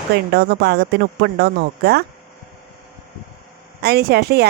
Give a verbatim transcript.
ഒക്കെ ഉണ്ടോയെന്ന് പാകത്തിന് ഉപ്പുണ്ടോ എന്ന് നോക്കുക. അതിന് ശേഷം ഈ